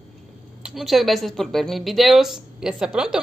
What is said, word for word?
Muchas gracias por ver mis videos y hasta pronto.